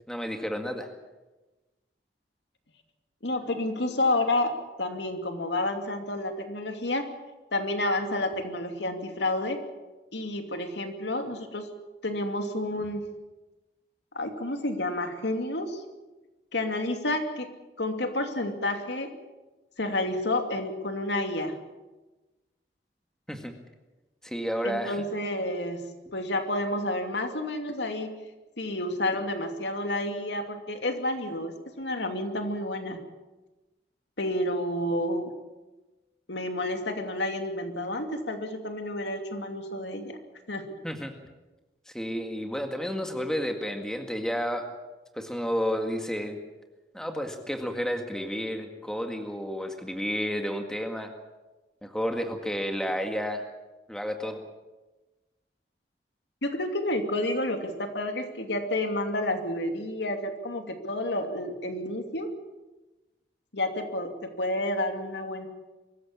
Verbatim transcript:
No me dijeron nada. No, pero incluso ahora también, como va avanzando la tecnología, también avanza la tecnología antifraude. Y, por ejemplo, nosotros tenemos un, ay, ¿cómo se llama? Genius, que analiza que, con qué porcentaje se realizó en, con una I A. Sí, ahora... Entonces, pues ya podemos saber más o menos ahí si usaron demasiado la I A, porque es válido, es, es una herramienta muy buena, pero me molesta que no la hayan inventado antes, tal vez yo también hubiera hecho mal uso de ella. Sí, y bueno, también uno se vuelve dependiente, ya pues uno dice, no, pues qué flojera escribir código o escribir de un tema, mejor dejo que la I A lo haga todo. Yo creo que en el código lo que está padre es que ya te manda las librerías, ya como que todo lo, el, el inicio ya te, te puede dar una buena